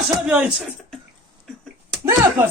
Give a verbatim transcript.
Aşağı bir ay. Ne yaparsın?